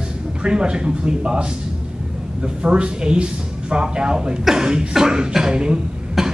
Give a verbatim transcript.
Pretty much a complete bust. The first ace dropped out like weeks of training.